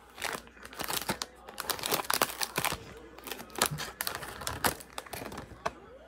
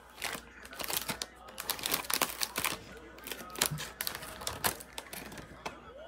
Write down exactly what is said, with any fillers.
(no speech)